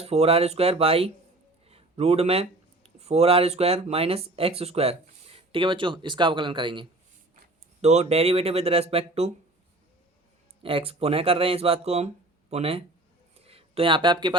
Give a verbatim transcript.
Four are square by root में four are square minus x square. ठीक है बच्चों, इसका अवकलन करेंगे तो derivative with respect to x, पुनः कर रहे हैं इस बात को हम पुनः। तो यहाँ पे आपके पास